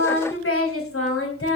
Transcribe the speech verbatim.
The bridge is falling down.